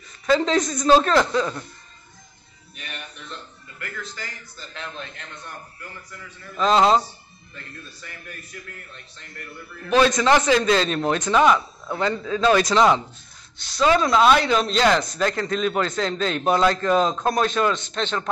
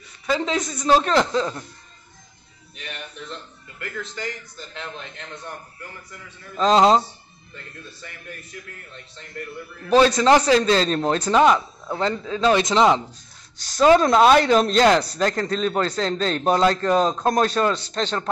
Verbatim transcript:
Ten days is no good. Yeah, there's a, the bigger states that have like Amazon fulfillment centers and everything. Uh huh. They can do the same day shipping, like same day delivery. Boy, it's not same day anymore. It's not. When no, it's not. Certain item, yes, they can deliver the same day, but like uh, commercial special.